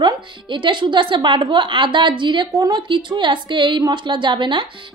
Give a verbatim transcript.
কারণ এটা শুধু আজকে বাটবো, আদা জিরে কোনো কিছুই আজকে এই মশলা যাবে না।